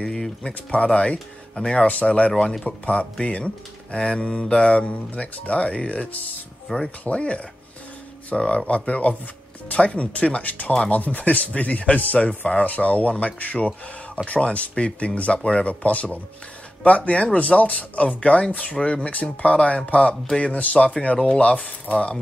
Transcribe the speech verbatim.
You mix part A, an hour or so later on you put part B in, and um, the next day it's very clear. So I, I've, been, I've taken too much time on this video so far, so I want to make sure I try and speed things up wherever possible. But the end result of going through mixing part A and part B and then siphoning it all off, uh, I'm